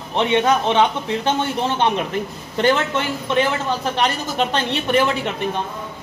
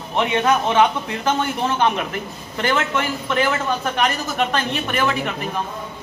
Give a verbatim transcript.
और ये था, और आपको पीड़िता में ये दोनों काम करते हैं। प्राइवेट कोई प्राइवेट सरकारी तो कोई करता नहीं है, प्राइवेट ही करते हैं काम।